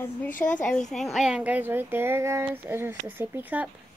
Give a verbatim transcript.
I'm pretty sure that's everything. Oh yeah, and guys, right there, guys, is just a sippy cup.